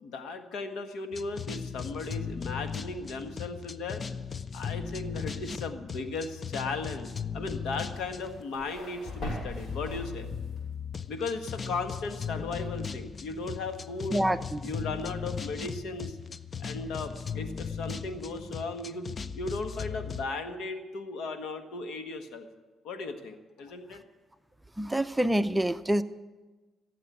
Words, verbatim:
That kind of universe, if somebody is imagining themselves in there, I think that is the biggest challenge. I mean, that kind of mind needs to be studied. What do you say? Because it's a constant survival thing. You don't have food, Exactly. you run out of medicines, and uh, if, if something goes wrong, you you don't find a band-aid to uh, not to aid yourself. What do you think? Isn't it? Definitely, it is